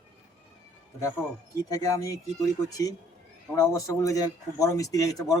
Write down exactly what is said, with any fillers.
তো দেখো কি থেকে আমি কি তৈরি করছি, তোমরা অবশ্য বলবে যে খুব বড় মিস্ত্রি হয়ে গেছে, বড়